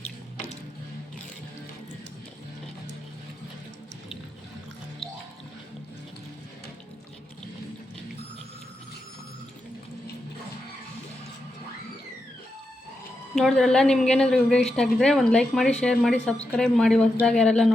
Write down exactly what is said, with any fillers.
ನೋಡಿದ್ರಲ್ಲ, ನಿಮ್ಗೇನಾದರೂ ವಿಡಿಯೋ ಇಷ್ಟ ಆಗಿದ್ರೆ ಒಂದು ಲೈಕ್ ಮಾಡಿ, ಶೇರ್ ಮಾಡಿ, ಸಬ್ಸ್ಕ್ರೈಬ್ ಮಾಡಿ. ಹೊಸದಾಗಿ ಯಾರೆಲ್ಲ